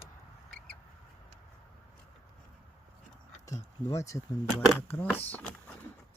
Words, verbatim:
Так, двадцять на два якраз.